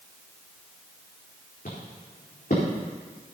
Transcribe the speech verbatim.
(no speech)